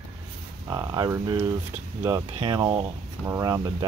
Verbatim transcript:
Uh, I removed the panel from around the